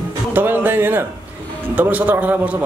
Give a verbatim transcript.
तपाईलाई दिदैन तपाईले सत्र अठार वर्ष